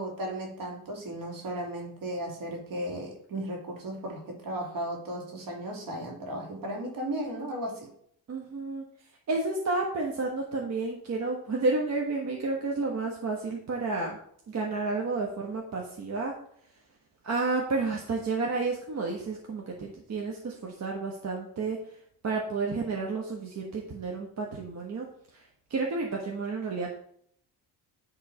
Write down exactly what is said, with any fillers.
agotarme tanto, sino solamente hacer que mis recursos por los que he trabajado todos estos años hayan trabajo para mí también, ¿no? Algo así. Ujú. Eso estaba pensando también, quiero poner un Airbnb, creo que es lo más fácil para ganar algo de forma pasiva. Ah, pero hasta llegar ahí es como dices, como que te, te tienes que esforzar bastante para poder generar lo suficiente y tener un patrimonio. Quiero que mi patrimonio en realidad